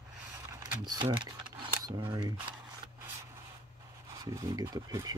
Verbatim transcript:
One sec. Sorry. See if we can get the picture.